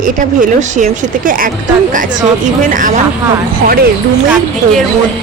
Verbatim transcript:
এটা ভেলোর সিএমসি থেকে একদম কাছে, ইভেন আমার ঘরের রুমের